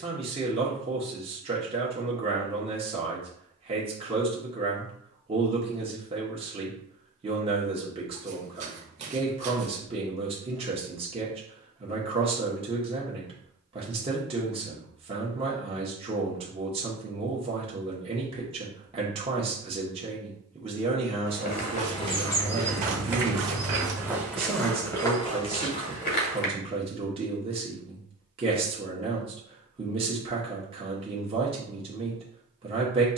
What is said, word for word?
Time you see a lot of horses stretched out on the ground on their sides, heads close to the ground, all looking as if they were asleep, you'll know there's a big storm coming. It gave promise of being a most interesting sketch, and I crossed over to examine it, but instead of doing so, found my eyes drawn towards something more vital than any picture, and twice as enchaining. It was the only house I could Besides the whole secret contemplated ordeal this evening, guests were announced, whom Missus Packard kindly invited me to meet, but I begged